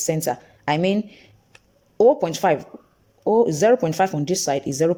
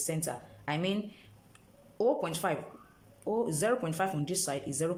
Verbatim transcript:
center. I mean, zero point five, oh, zero point five on this side is zero